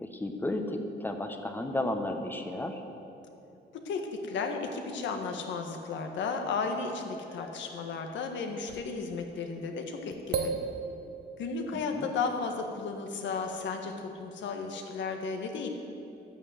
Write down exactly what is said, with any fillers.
Peki böyle teknikler başka hangi alanlarda işe yarar? Bu teknikler ekip içi anlaşmazlıklarda, aile içindeki tartışmalarda ve müşteri hizmetlerinde de çok etkili. Günlük Hı hı. hayatta daha fazla kullanılsa sence toplumsal ilişkilerde ne değişir?